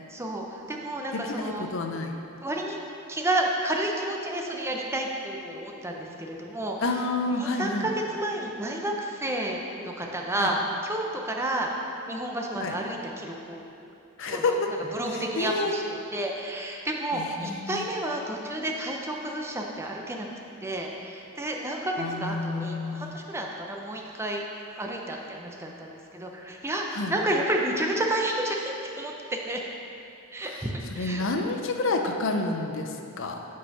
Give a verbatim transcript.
そう、でもなんかそできないことはのない。割に気が軽い気持ちでそれやりたいっていうふうに思ったんですけれども、ああ、に、はい3はいヶ月前に大学生の方はい。が京都から日本橋まではい。歩いた記録をなんかブログ的にアップしていて、でも1回目は途中で体調崩しちゃって歩けなくて、で何ヶ月か後に半年ぐらい後かな、もう一回歩いたって話だったんですけど、いや、はい。なんかやっぱりめちゃめちゃ大変じゃないって思って。それ何日ぐらいかかるんですか？